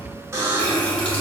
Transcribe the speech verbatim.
(no speech)